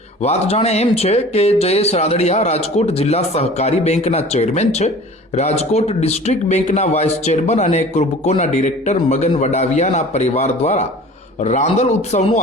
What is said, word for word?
વાત જાણે એમ છે કે જયેશ રાદડિયા રાજકોટ જિલ્લા સહકારી બેંકના ચેરમેન છે. રાજકોટ ડિસ્ટ્રિક્ટ બેંકના વાઇસ ચેરમેન અને ક્રુબકોના ડિરેક્ટર મગન વડાવિયાના પરિવાર દ્વારા રાંદલ ઉત્સવનું